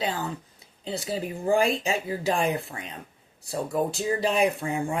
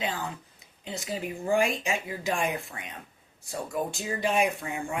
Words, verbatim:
down, and it's going to be right at your diaphragm. So go to your diaphragm right